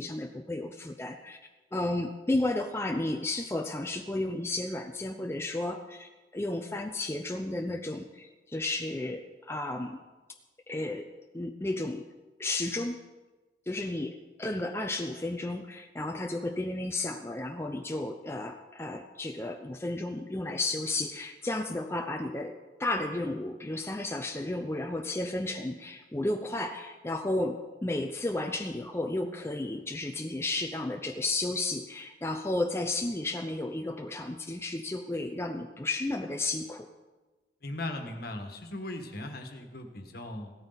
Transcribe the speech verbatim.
上面不会有负担。嗯，另外的话，你是否尝试过用一些软件，或者说用番茄中的那种，就是啊、嗯，呃，那种时钟，就是你摁个二十五分钟，然后它就会叮铃铃响了，然后你就呃呃这个五分钟用来休息。这样子的话，把你的大的任务，比如三个小时的任务，然后切分成五六块。然后每次完成以后，又可以就是进行适当的这个休息，然后在心理上面有一个补偿机制，就会让你不是那么的辛苦。明白了，明白了。其实我以前还是一个比较